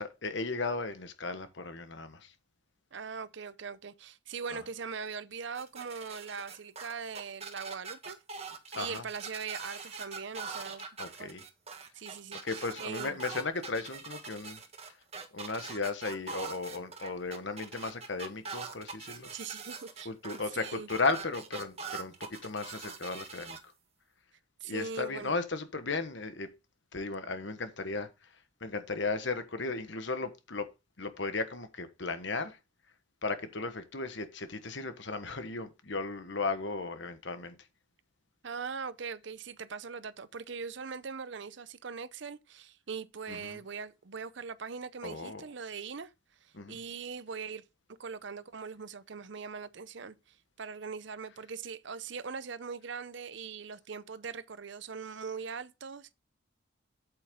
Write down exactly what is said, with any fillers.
He he llegado en escala por avión nada más. Ah, ok, ok, ok. Sí, bueno, que Ah, se me había olvidado como la Basílica de la Guadalupe y el ajá, Palacio de Bellas Artes también, o sea, ok. bueno, sí, sí, sí. Ok, pues a mí me, me Eh, suena que traes un, como que un, unas ideas ahí, o, o- o- o de un ambiente más académico, por así decirlo. sí, sí, Cultu- o sea, sí, cultural, pero, pero, pero un poquito más acercado al académico. Y está sí, bien, no, bueno, está súper bien. Eh, eh, te digo, a mí me encantaría, me encantaría ese recorrido. Incluso lo, lo, lo podría como que planear para que tú lo efectúes. Si, si a ti te sirve, pues a lo mejor yo, yo lo hago eventualmente. ah, ok, ok, sí, te paso los datos, porque yo usualmente me organizo así con Excel y Ujú. pues voy a, voy a buscar la página que me dijiste, Oh, lo de I N A, ujú. y voy a ir colocando como los museos que más me llaman la atención para organizarme, porque sí, o sí es una ciudad muy grande y los tiempos de recorrido son muy altos